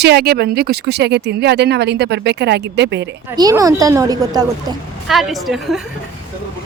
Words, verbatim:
ಖುಷಿಯಾಗೆ ಬಂದ್ವಿ, ಖುಷಿ ಖುಷಿಯಾಗೆ ತಿಂದ್ವಿ. ಅದೇ ನಾವು ಅಲ್ಲಿಂದ ಬರ್ಬೇಕಾಗಿದ್ದೇ ಬೇರೆ. ಏನು ಅಂತ ನೋಡಿ ಗೊತ್ತಾಗುತ್ತೆ. ಆರ್ಟಿಸ್ಟ್